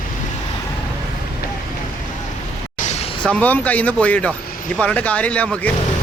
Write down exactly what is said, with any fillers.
സംഭവം കയ്യിൽ നിന്ന് പോയി കേട്ടോ. ഇനി പറഞ്ഞിട്ട് കാര്യമില്ല നമുക്ക്.